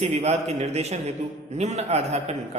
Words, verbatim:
विवाद के निर्देशन हेतु निम्न आधार पर